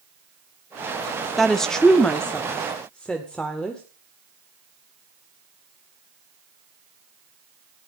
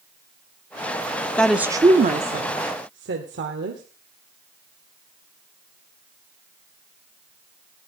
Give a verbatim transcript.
"That is true, my son," said Silas.